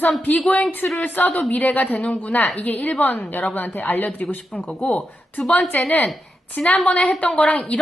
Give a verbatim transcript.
우선 be going to를 써도 미래가 되는구나. 이게 일 번 여러분한테 알려드리고 싶은 거고, 두 번째는 지난번에 했던 거랑